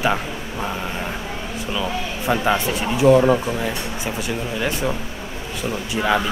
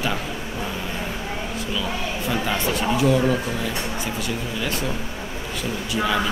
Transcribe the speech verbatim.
ma sono fantastici. Di giorno, come stiamo facendo noi adesso, sono girabili.